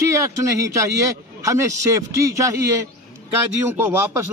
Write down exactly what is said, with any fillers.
Safety act नहीं चाहिए, हमें सेफ्टी चाहिए। कैदियों को वापस